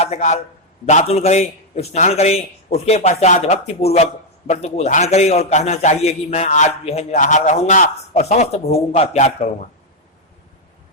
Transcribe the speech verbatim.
काल दातुन करें, स्नान करें, उसके पश्चात भक्ति पूर्वक व्रत को धारण करें और कहना चाहिए कि मैं आज जो है निराहार रहूंगा और समस्त भोगों का त्याग करूंगा।